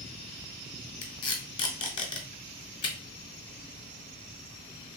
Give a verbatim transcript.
(no speech)